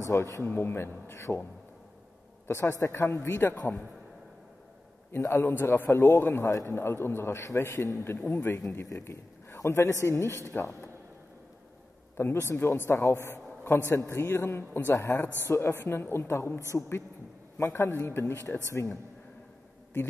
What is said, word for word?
solchen Moment schon. Das heißt, er kann wiederkommen in all unserer Verlorenheit, in all unserer Schwäche, in den Umwegen, die wir gehen. Und wenn es ihn nicht gab, dann müssen wir uns darauf konzentrieren, unser Herz zu öffnen und darum zu bitten. Man kann Liebe nicht erzwingen. Die